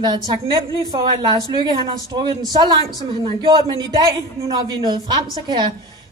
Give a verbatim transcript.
været taknemmelig for, at Lars Løkke han har strukket den så langt, som han har gjort, men i dag, nu når vi er nået frem, så kan jeg